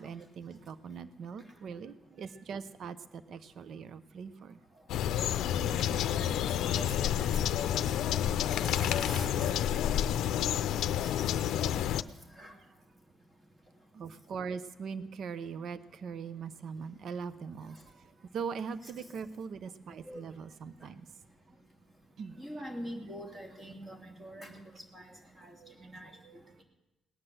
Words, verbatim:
anything with coconut milk, really. It just adds that extra layer of flavor. Of course, green curry, red curry, masaman. I love them all. Though I have to be careful with the spice level sometimes. You and me both, I think uh, my tolerance for spice has diminished with age.